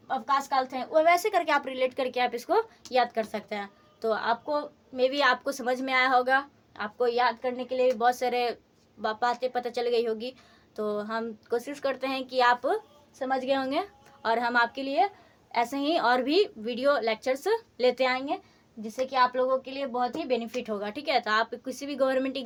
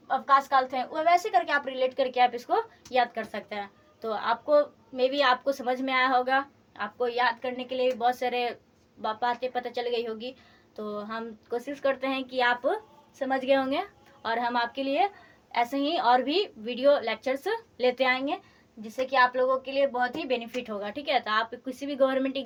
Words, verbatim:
अवकाश काल थे, वो वैसे करके आप रिलेट करके आप इसको याद कर सकते हैं। तो आपको मे बी आपको समझ में आया होगा, आपको याद करने के लिए बहुत सारे बातें पता चल गई होगी। तो हम कोशिश करते हैं कि आप समझ गए होंगे और हम आपके लिए ऐसे ही और भी वीडियो लेक्चर्स लेते आएंगे जिससे कि आप लोगों के लिए बहुत ही बेनिफिट होगा। ठीक है, तो आप किसी भी गवर्नमेंट